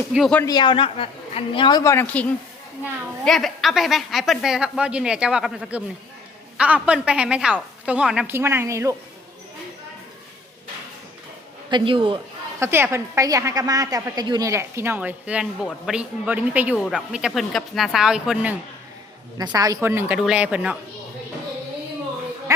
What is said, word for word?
อยู่คนเดียวเนาะอันเงาบอลน้ำคิงเงาเดี๋ยวเอาไปไปไอ้เปิ้ลไปบอลยืนเดี๋ยวจะว่ากับสกึมนี่เอาเอาเปิ้ลไปให้แม่เถ่าตัวงอนน้ำคิงมานั่งในลูกเพิ่นอยู่เขาเตี้ยเพิ่นไปอยากให้กมาแต่เพิ่นก็อยู่นี่แหละพี่น้องเลยเพื่อนโบสถ์บริบริมีไปอยู่หรอกมีแต่เพิ่นกับนาซาวอีกคนหนึ่งนาซาวอีกคนหนึ่งก็ดูแลเพิ่นเนาะ